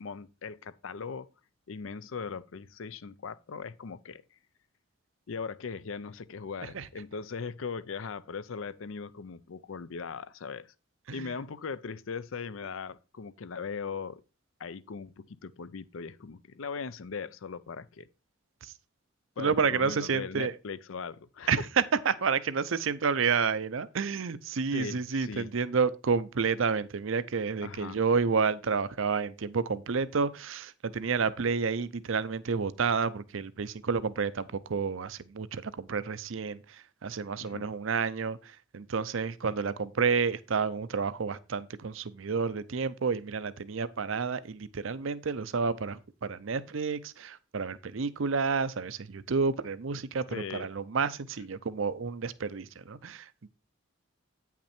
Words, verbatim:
el catálogo inmenso de la PlayStation cuatro, es como que, ¿y ahora qué? Ya no sé qué jugar. Entonces es como que, ajá, por eso la he tenido como un poco olvidada, ¿sabes? Y me da un poco de tristeza y me da como que la veo ahí con un poquito de polvito y es como que la voy a encender solo para que... Para solo para que no se siente... Netflix o algo. Para que no se sienta olvidada ahí, ¿no? Sí, sí, sí, sí, sí, te entiendo completamente. Mira que desde Ajá. que yo igual trabajaba en tiempo completo, la tenía la Play ahí literalmente botada, porque el Play cinco lo compré tampoco hace mucho, la compré recién, hace más o menos un año. Entonces, cuando la compré, estaba en un trabajo bastante consumidor de tiempo y mira, la tenía parada y literalmente la usaba para, para Netflix, para ver películas, a veces YouTube, para ver música, pero sí. para lo más sencillo, como un desperdicio, ¿no?